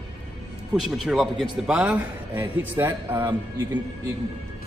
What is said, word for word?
push the material up against the bar and hits that. Um, you can you can